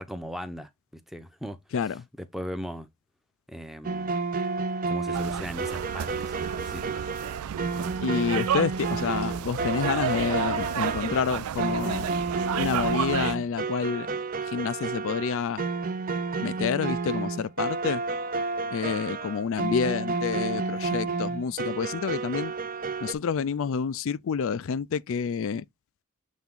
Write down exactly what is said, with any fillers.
como banda, ¿viste? Como claro. Después vemos eh, cómo se solucionan esas partes. ¿Sí? Y ustedes, o sea, vos tenés ganas de, de encontrar como una movida en la cual Gimnasia se podría meter, ¿viste? Como ser parte, eh, como un ambiente, proyectos, música, porque siento que también nosotros venimos de un círculo de gente que